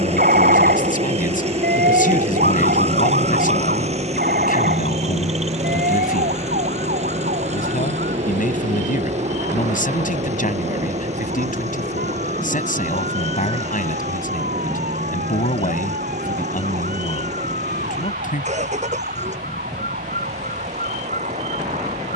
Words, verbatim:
Past the Spaniards, he pursued his voyage with one vessel called Caravelle called the Bluefield. With her, he made for Madeira, and on the seventeenth of January, fifteen twenty-four, set sail from a barren islet in its neighbourhood, and bore away for the unknown world. Not too